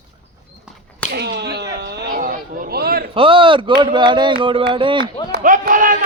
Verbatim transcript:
Four. Good batting. Good batting.